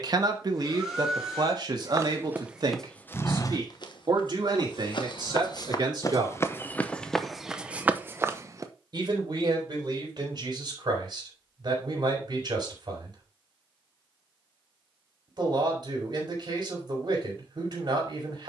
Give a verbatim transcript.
I cannot believe that the flesh is unable to think, speak, or do anything except against God. Even we have believed in Jesus Christ, that we might be justified. The law do in the case of the wicked, who do not even